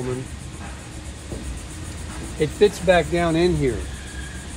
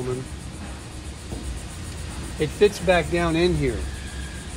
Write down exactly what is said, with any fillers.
It fits back down in here.